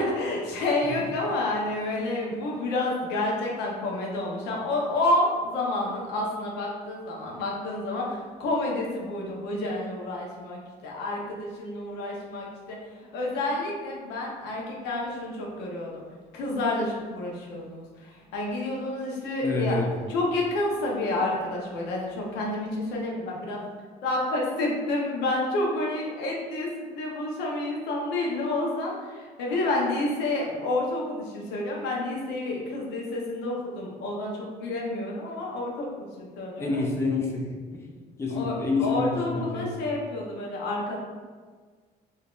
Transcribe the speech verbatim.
Şey yok ama hani böyle bu biraz gerçekten komedi olmuş. Yani o, o zamanın aslında baktığın zaman baktığın zaman komedisi buydu. Hocayla uğraşmak işte, arkadaşınla uğraşmak işte. Özellikle ben erkeklerde şunu çok görüyordum. Kızlarla çok uğraşıyordunuz. Yani gidiyordunuz işte Evet, ya evet. çok yakınsa bir arkadaş böyle hani çok kendim için söyleyeyim ben biraz daha pasiftim ben çok böyle et diye süt diye buluşan bir insan değildim olsam. E bir de ben lise ortaokul için söylüyorum ben liseyi kız lisesinde okudum ondan çok bilemiyorum ama ortaokul için En söylüyorum. iyisi en iyisi. O, Kesinlikle en iyisini yapıyorsun ortaokulda bence. şey yapıyordu böyle arka